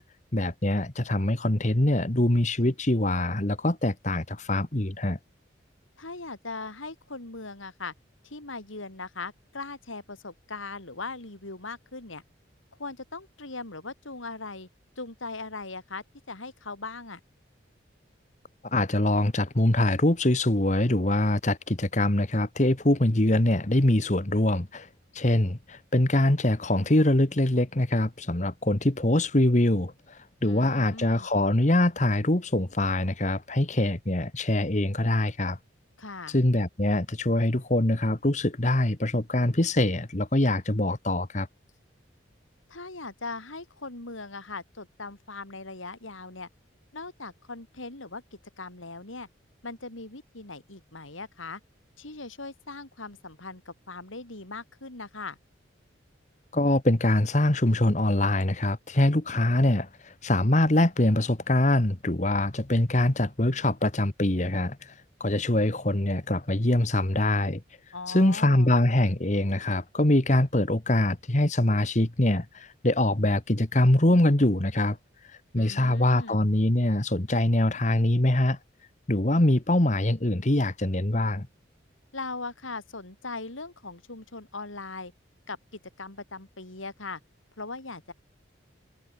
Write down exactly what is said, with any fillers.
แบบเนี้ยจะทำให้คอนเทนต์เนี่ยดูมีชีวิตชีวาแล้วก็แตกต่างจากฟาร์มอื่นฮะ ถ้าอยากจะให้คนเมืองอะค่ะที่มาเยือนนะคะกล้าแชร์ประสบการณ์หรือว่ารีวิวมากขึ้นเนี่ยควรจะต้องเตรียมหรือว่าจูงอะไรจูงใจอะไรอะคะที่จะให้เขาบ้างอะก็อาจจะลองจัดมุมถ่ายรูปสวยๆหรือว่าจัดกิจกรรมนะครับที่ให้ผู้มาเยือนเนี่ยได้มีส่วนร่วมเช่นเป็นการแจกของที่ระลึกเล็กๆนะครับสำหรับคนที่โพสต์รีวิวหรือือว่าอาจจะขมออนุญาตถ่ายรูปส่งไฟล์นะครับให้แขกเนี่ยแชร์เองก็ได้ครับค่ะซึ่งแบบเนี้ยจะช่วยให้ทุกคนนะครับรู้สึกได้ประสบการณ์พิเศษแล้วก็อยากจะบอกต่อครับ ถ้าอยากจะให้คนเมืองอะค่ะจดจำฟาร์มในระยะยาวเนี่ยนอกจากคอนเทนต์หรือว่ากิจกรรมแล้วเนี่ยมันจะมีวิธีไหนอีกไหมอะคะที่จะช่วยสร้างความสัมพันธ์กับฟาร์มได้ดีมากขึ้นนะคะก็เป็นการสร้างชุมชนออนไลน์นะครับที่ให้ลูกค้าเนี่ยสามารถแลกเปลี่ยนประสบการณ์หรือว่าจะเป็นการจัดเวิร์กช็อปประจำปีอะครับก็จะช่วยให้คนเนี่ยกลับมาเยี่ยมซ้ำได้อ๋ซึ่งฟาร์มอบางแห่งเองนะครับก็มีการเปิดโอกาสที่ให้สมาชิกเนี่ยได้ออกแบบกิจกรรมร่วมกันอยู่นะครับอืไม่ทราบว่าตอนม นี้เนี่ยสนใจแนวทางนี้ไหมฮะหรือว่ามีเป้าหมายอย่างอื่นที่อยากจะเน้นบ้าง เราอะค่ะสนใจเรื่องของชุมชนออนไลน์กับกิจกรรมประจำปีอะค่ะเพราะว่าอยากจะ